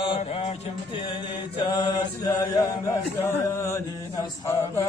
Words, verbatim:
راكم تيلي تاسلا يا مسايا لنا أصحاب